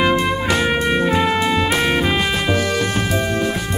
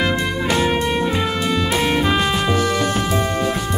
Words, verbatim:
(no speech)